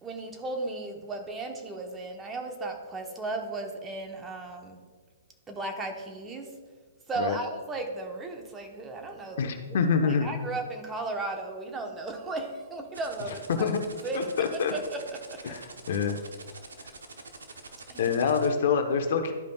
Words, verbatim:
when he told me what band he was in, I always thought Questlove was in um, the Black Eyed Peas. So right. I was like, the Roots, like, who? I don't know. The Roots. Like, I grew up in Colorado. We don't know. Like, we don't know this kind of music. Yeah. And now they're still they're still